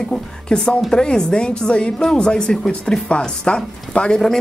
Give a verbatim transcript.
que são três dentes aí para usar em circuitos trifásios, tá? Paga aí pra mim.